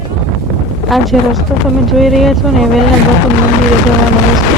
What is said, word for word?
આ જે રસ્તો તમે જોઈ રહ્યા છો ને એ વેલના ગોકુળ મંદિરે જવાનો રસ્તો